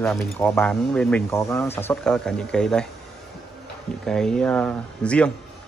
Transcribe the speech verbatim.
Là mình có bán, bên mình có sản xuất cả, cả những cái đây, những cái uh, riêng